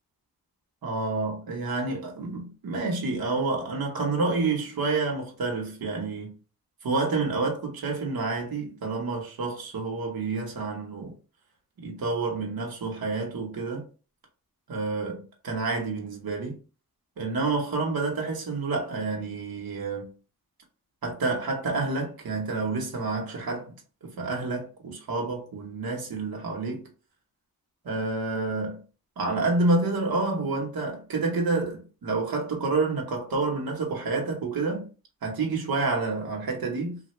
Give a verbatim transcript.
اه يعني ماشي، هو انا كان رأيي شوية مختلف يعني. في وقت من الاوقات كنت شايف انه عادي طالما الشخص هو بيسعى انه يطور من نفسه وحياته وكده. آه كان عادي بالنسبة لي. انما مؤخرا بدأت احس انه لا يعني، آه، حتى حتى اهلك، يعني انت لو لسه معكش حد، فاهلك واصحابك والناس اللي حواليك، آه على قد ما تقدر. اه هو انت كده كده لو خدت قرار انك هتطور من نفسك وحياتك وكده، هتيجي شوية على على الحتة دي.